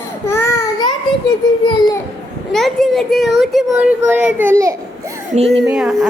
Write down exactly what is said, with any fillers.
நீ இனிமே